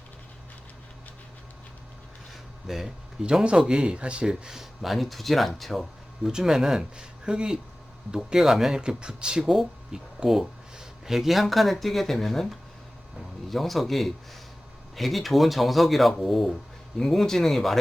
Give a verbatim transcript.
네, 이정석이 사실 많이 두질 않죠. 요즘에는 흙이 높게 가면 이렇게 붙이고 있고 백이 한 칸에 뛰게 되면은 어, 이정석이 백이 좋은 정석이라고 인공지능이 말해